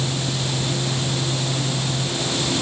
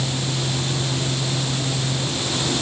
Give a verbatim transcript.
(no speech)